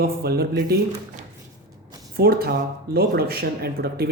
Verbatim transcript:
of vulnerability. Fourth था low production and productivity.